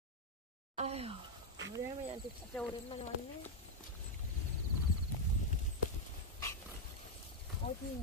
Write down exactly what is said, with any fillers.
아휴, 우리 할머니한테 진짜 오랜만에 왔네. 어디